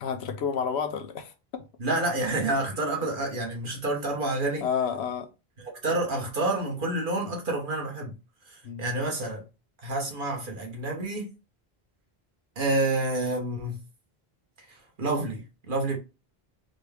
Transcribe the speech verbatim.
هتركبهم على بعض ولا ايه؟ لا لا يعني هختار أكتر، يعني مش انت قلت اربع اغاني؟ اه اه. اختار اختار من كل لون اكتر اغنيه انا بحبه. مم. يعني مثلا هسمع في الاجنبي لافلي لافلي